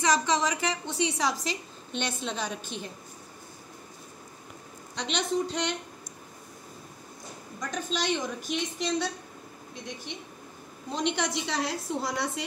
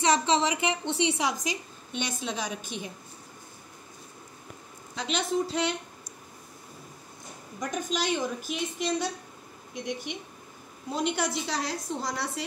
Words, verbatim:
हिसाब का वर्क है उसी हिसाब से लेस लगा रखी है। अगला सूट है बटरफ्लाई और रखी है इसके अंदर, ये देखिए मोनिका जी का है सुहाना से।